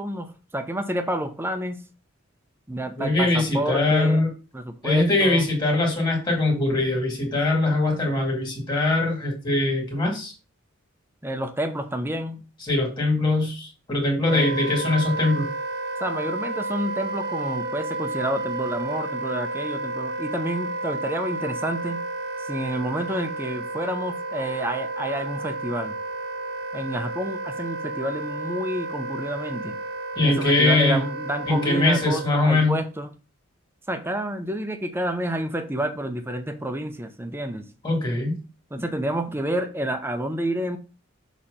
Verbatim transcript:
no, o sea, ¿qué más sería para los planes? Data, Hay que visitar, hay que visitar la zona esta concurrida, visitar las aguas termales, visitar, este, ¿qué más? Eh, los templos también. Sí, los templos, pero templos de, ¿de qué son esos templos? O sea, mayormente son templos como puede ser considerado templo del amor, templo de aquello, templo... Y también estaría interesante si en el momento en el que fuéramos eh, hay, hay algún festival. En Japón hacen festivales muy concurridamente. ¿Y en qué, dan, dan ¿en qué meses cosas, más o menos? Puestos. O sea, cada, yo diría que cada mes hay un festival, pero en diferentes provincias, ¿entiendes? Ok. Entonces tendríamos que ver el, a, a dónde iremos